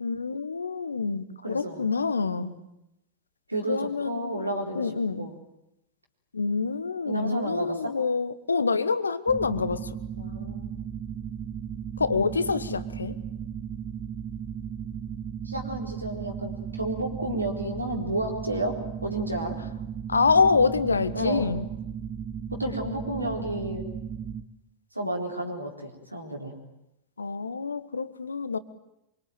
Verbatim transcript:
음, 그래서 그렇구나. 뷰도 좋고 그러면, 올라가기도 응, 응. 쉽고. 이 음, 남산 안 나는 가봤어? 뭐, 어, 나 이남자 한 번도 안 가봤어. 그 어디서 시작해? 시작한 지점이 약간 그 경복궁역이나 무악재역 어딘지 알아? 아, 어, 어딘지 알지? 응. 보통 경복궁역에서 많이 가는 것 같아 사람들이. 아, 그렇구나. 나